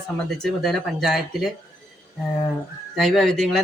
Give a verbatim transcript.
സംബന്ധിച്ച് മുതല പഞ്ചായത്തിൽ ജൈവ വൈവിധ്യങ്ങളെ